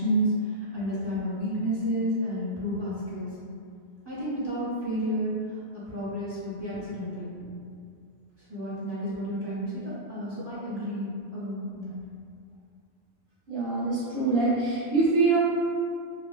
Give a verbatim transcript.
emotions, understand our weaknesses, and improve our skills. I think without failure, a progress would be accidental. So I think that is what you're trying to say. Uh, uh, so I agree uh, with that. Yeah, that's true. Like if we are